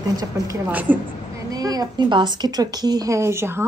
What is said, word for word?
चप्पल की आवाज़ है। मैंने अपनी बास्केट रखी है यहाँ